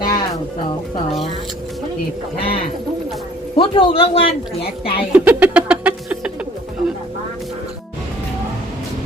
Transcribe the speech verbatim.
เก้าสองสองสิบห้าพูดถูกรางวัลเสียใจ